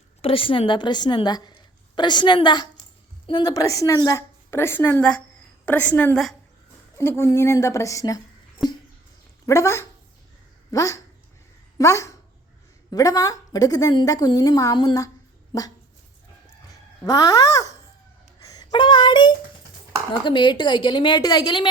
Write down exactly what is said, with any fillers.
പ്രശ്നം എന്താ പ്രശ്നം എന്താ പ്രശ്നം എന്താ ഇന്നെന്താ പ്രശ്നം എന്താ പ്രശ്നം എന്താ പ്രശ്നം എന്താ എൻ്റെ കുഞ്ഞിനെന്താ പ്രശ്നം? ഇവിടെ വാ വാ വാ ഇവിടെ വാ ഇവിടേക്ക് ഇതെന്താ കുഞ്ഞിന് മാമുന്ന വാ വാ ഇവിടെ വാടി നോക്ക് മേട്ട് കഴിക്കല്ലേ മേട്ട് കഴിക്കല്ലേ